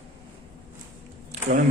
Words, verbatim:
Canım